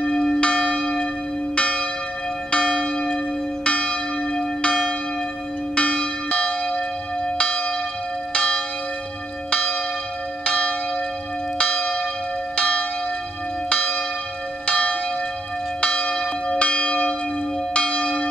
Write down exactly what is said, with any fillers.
(no speech)